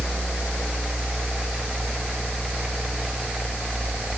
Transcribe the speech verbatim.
(no speech)